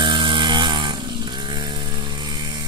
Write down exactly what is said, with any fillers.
(no speech)